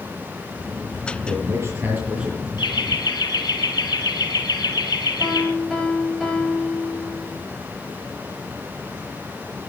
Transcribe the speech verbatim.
The next transmission.